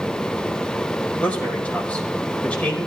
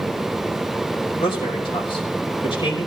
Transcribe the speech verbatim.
Most American tops, which A D